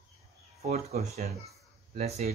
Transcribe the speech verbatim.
Fourth question, plus eight